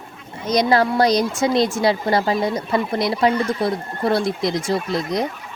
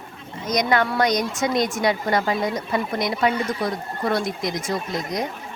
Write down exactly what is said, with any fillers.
ಎನ್ನ ಅಮ್ಮ ಎಂಚನೆ ಏಜಿ ನಡ್ಪುನ ಪಂಡ ಪನ್ಪುನೇನು ಪಂಡುದು ಕೊರು ಕೊರೊಂದಿತ್ತೆರು ಜೋಕ್ಲೆಗ್